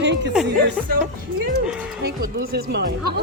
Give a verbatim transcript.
Hank can see this. So cute. Hank would lose his mind.